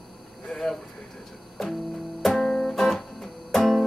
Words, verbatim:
Yeah, yeah, we'll pay attention.